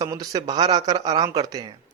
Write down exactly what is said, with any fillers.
समुद्र से बाहर आकर आराम करते हैं।